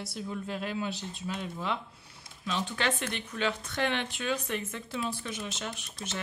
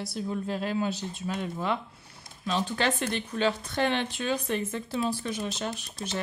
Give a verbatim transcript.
Si vous le verrez, moi j'ai du mal à le voir. Mais en tout cas, c'est des couleurs très nature. C'est exactement ce que je recherche, que j'ai